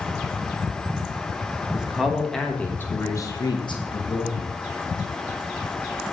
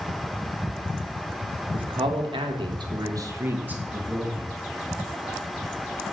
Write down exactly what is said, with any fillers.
How about adding to where the streets have grown?